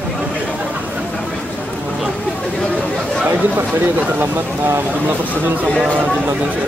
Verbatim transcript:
Pak izin Pak, tadi agak terlambat, nah, jumlah personil sama jumlah bensin